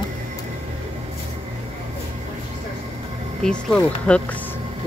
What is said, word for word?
These little hooks